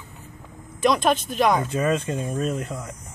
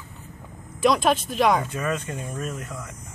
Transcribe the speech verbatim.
Don't touch the jar. The jar is getting really hot.